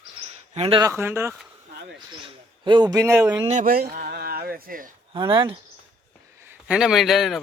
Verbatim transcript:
hand રાખો hand રાખો આવે છે એ ઊભી ને એને ભાઈ આવે છે હા હેન્ડ હેન્ડ માંડ્યા